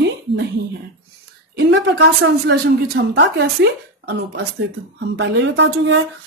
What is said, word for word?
नहीं है। इनमें प्रकाश संश्लेषण की क्षमता कैसी? अनुपस्थित। हम पहले ही बता चुके हैं।